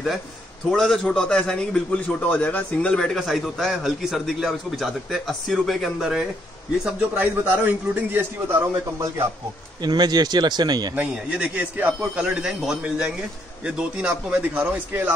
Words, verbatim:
थोड़ा सा छोटा होता है, ऐसा नहीं कि बिल्कुल ही छोटा हो जाएगा, सिंगल बेड का साइज होता है, हल्की सर्दी के लिए आप इसको बिछा सकते हैं। अस्सी रुपए के अंदर है ये सब जो प्राइस बता रहा हूँ, इंक्लूडिंग जीएसटी बता रहा हूँ मैं कंबल के आपको। इनमें जीएसटी अलग से नहीं है? नहीं है। ये देखिए इसके आपको कलर डिजाइन बहुत मिल जाएंगे, ये दो तीन आपको मैं दिखा रहा हूँ। इसके